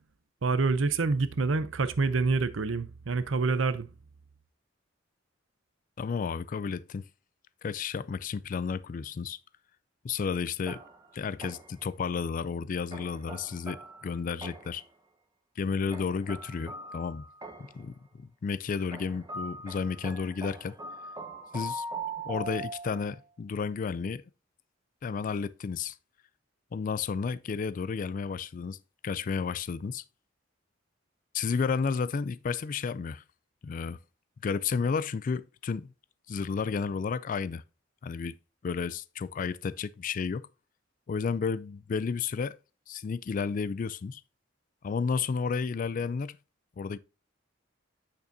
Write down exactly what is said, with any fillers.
Bari öleceksem gitmeden kaçmayı deneyerek öleyim. Yani kabul ederdim. Tamam abi, kabul ettin. Kaçış yapmak için planlar kuruyorsunuz. Bu sırada işte herkes toparladılar, orduyu hazırladılar. Sizi gönderecekler. Gemileri doğru götürüyor. Tamam mı? Mekke'ye doğru, gemi bu uzay mekiğine doğru giderken siz orada iki tane duran güvenliği hemen hallettiniz. Ondan sonra geriye doğru gelmeye başladınız. Kaçmaya başladınız. Sizi görenler zaten ilk başta bir şey yapmıyor. Ee, garipsemiyorlar çünkü bütün zırhlar genel olarak aynı. Hani bir böyle çok ayırt edecek bir şey yok. O yüzden böyle belli bir süre sinik ilerleyebiliyorsunuz. Ama ondan sonra oraya ilerleyenler, orada